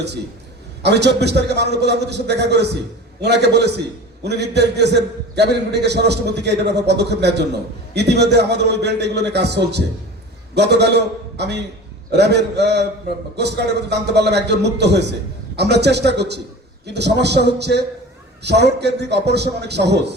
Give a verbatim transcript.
আমি চব্বিশ তারিখে মাননীয় প্রধানমন্ত্রীর সাথে দেখা করেছি, ওনাকে বলেছি, উনি নির্দেশ দিয়েছেন ক্যাবিনেট মিটিংয়ে স্বরাষ্ট্রমন্ত্রীকে এটা ব্যাপারে পদক্ষেপ নেওয়ার জন্য। ইতিমধ্যে আমাদের ওই বেল্ট এগুলো নিয়ে কাজ চলছে। গতকালও আমি র্যাবের কোস্টগার্ডের মধ্যে জানতে পারলাম একজন মুক্ত হয়েছে। আমরা চেষ্টা করছি, কিন্তু সমস্যা হচ্ছে শহর কেন্দ্রিক অপারেশন অনেক সহজ।